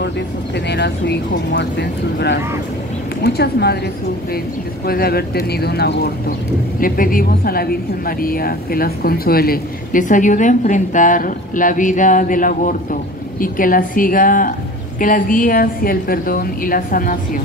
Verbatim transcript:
de sostener a su hijo muerto en sus brazos. Muchas madres sufren después de haber tenido un aborto. Le pedimos a la Virgen María que las consuele, les ayude a enfrentar la vida del aborto y que las siga, que las guíe hacia el perdón y la sanación.